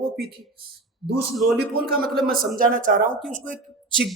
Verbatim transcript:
वो पी थी। दूसरी रोली पोल का मतलब मैं समझाना चाह रहा हूँ कि उसको एक चिक